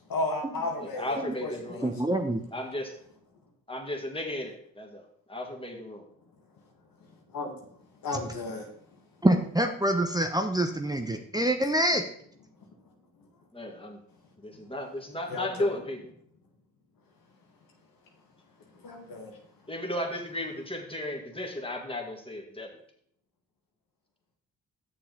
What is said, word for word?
Oh, Alfred. Alfred made the rules. I'm just, I'm just a nigga in it. That's all. Alfred made the rule. I'm, I'm done. That brother said, "I'm just a nigga in it." No, I'm. This is not. This is not yeah, not doing people. I'm done. Even though I disagree with the Trinitarian position, I'm not gonna say it's devil.